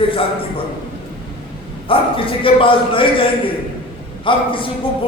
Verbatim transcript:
शांति पर हम किसी के पास नहीं जाएंगे, हम किसी को